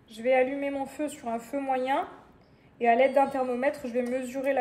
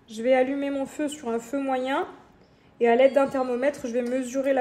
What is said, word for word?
Je vais allumer mon feu sur un feu moyen et à l'aide d'un thermomètre, je vais mesurer la